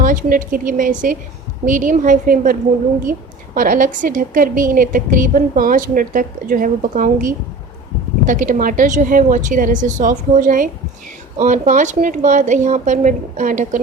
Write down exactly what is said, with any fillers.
पाँच मिनट के लिए मैं इसे मीडियम हाई फ्लेम पर भून लूँगी और अलग से ढककर भी इन्हें तकरीबन पाँच मिनट तक जो है वो पकाऊंगी ताकि टमाटर जो है वो अच्छी तरह से सॉफ़्ट हो जाएं। और पाँच मिनट बाद यहाँ पर मैं ढक्कन